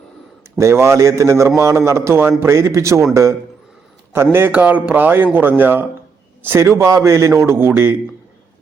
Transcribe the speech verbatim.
ദേവാലയത്തിൻ്റെ നിർമ്മാണം നടത്തുവാൻ പ്രേരിപ്പിച്ചുകൊണ്ട് തന്നേക്കാൾ പ്രായം കുറഞ്ഞ സെരുബാബേലിനോടുകൂടി